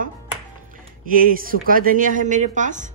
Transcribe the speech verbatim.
ये सूखा धनिया है मेरे पास,